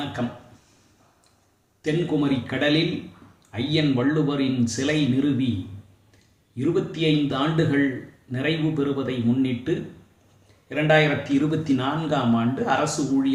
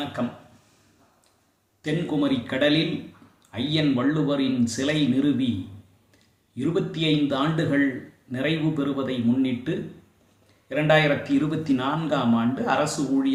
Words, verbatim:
வணக்கம். தென்குமரி கடலில் ஐயன் வள்ளுவரின் சிலை நிறுவி இருபத்தி ஐந்து ஆண்டுகள் நிறைவு பெறுவதை முன்னிட்டு இரண்டாயிரத்தி இருபத்தி நான்காம் ஆண்டு அரசு ஊழியர்